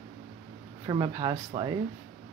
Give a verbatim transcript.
from a past life.